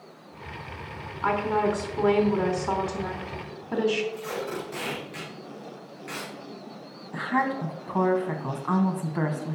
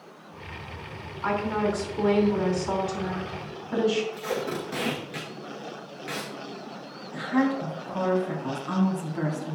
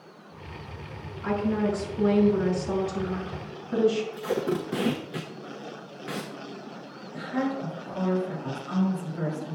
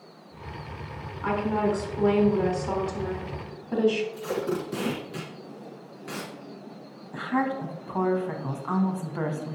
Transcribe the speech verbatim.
I cannot explain what I saw tonight, but it sh- The heart of color freckles almost burst